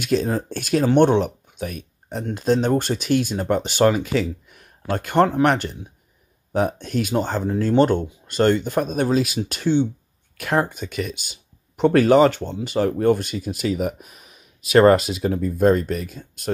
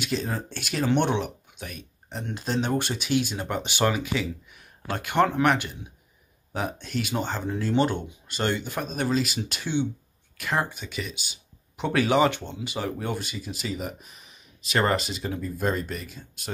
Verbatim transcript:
he's getting a, he's getting a model update, and then they're also teasing about the Silent King, and I can't imagine that he's not having a new model. So the fact that they're releasing two character kits, probably large ones, so we obviously can see that Sirius is going to be very big. So